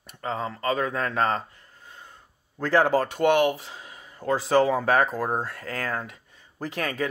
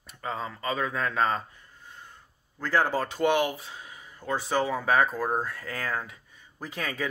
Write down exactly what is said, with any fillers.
Um, other than uh, we got about twelve or so on back order, and we can't get